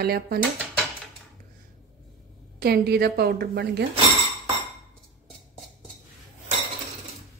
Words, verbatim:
ਲਿਆ ਆਪਾਂ ਨੇ ਕੈਂਡੀ ਦਾ ਪਾਊਡਰ ਬਣ ਗਿਆ।